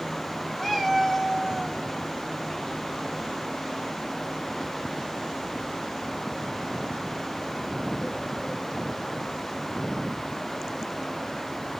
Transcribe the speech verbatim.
(no speech)